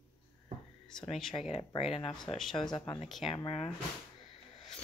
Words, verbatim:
Just want to make sure I get it bright enough so it shows up on the camera.